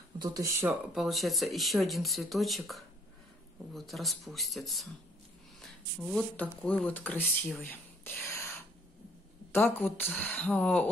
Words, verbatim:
Тут еще, получается, еще один цветочек вот распустится. Вот такой вот красивый. Так вот